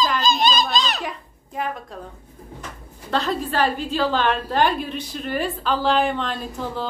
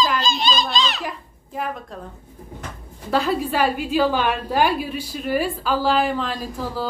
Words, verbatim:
güzel videolarda gel, gel bakalım. Daha güzel videolarda görüşürüz. Allah'a emanet olun.